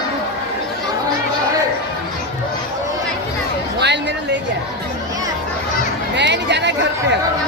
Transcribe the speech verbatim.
Mobile मेरा ले गया, मैं नहीं जा रहा घर पे।